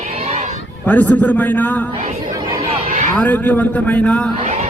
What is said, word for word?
పరిశుభ్రమైన ఆరోగ్యవంతమైన